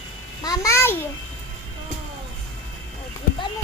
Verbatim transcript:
Mamay! Oh, diba